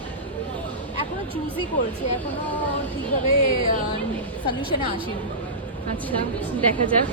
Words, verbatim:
এখনো চুজই করছি, এখনো ঠিকভাবে সলিউশনে আসেনি। আচ্ছা দেখা যাক।